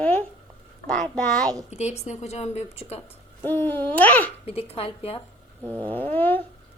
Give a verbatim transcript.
Bye bye. Bir de hepsine kocaman bir öpücük at. Bir de kalp yap.